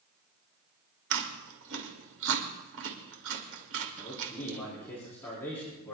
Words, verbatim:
Well, to me, like a case of starvation.